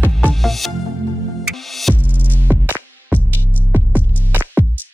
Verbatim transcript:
(no speech)